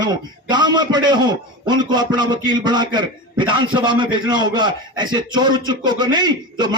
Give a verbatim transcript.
गांव में पड़े हों, उनको अपना वकील बनाकर विधानसभा में भेजना होगा। ऐसे चोर उचुक्कों को नहीं जो